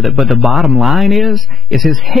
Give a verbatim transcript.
But the bottom line is, is his head